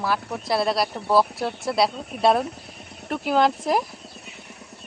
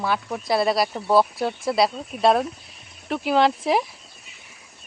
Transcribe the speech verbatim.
মাঠ করছে। আর দেখো একটা বক চড়ছে, দেখো কি দারুণ টুকি মারছে।